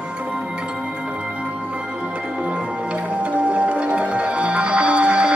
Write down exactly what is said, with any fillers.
(no speech)